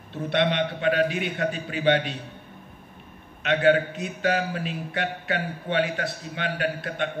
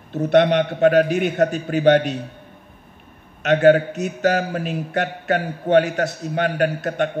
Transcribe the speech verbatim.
terutama kepada diri hati pribadi, agar kita meningkatkan kualitas iman dan ketakwaan